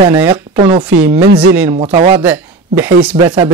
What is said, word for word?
كان يقطن في منزل متواضع بحيث بات